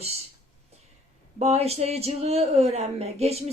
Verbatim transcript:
Bağışlayıcılığı öğrenme. Geçmiş